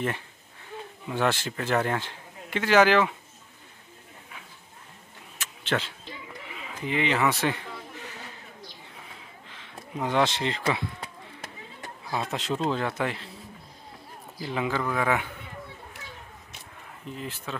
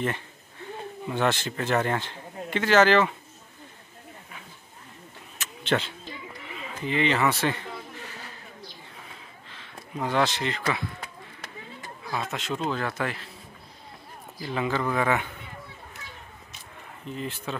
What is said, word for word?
ये मज़ार शरीफ पे जा रहे हैं। किधर जा रहे हो? चल, ये यहाँ से मज़ार शरीफ का हाथा शुरू हो जाता है। ये लंगर वगैरह ये इस तरफ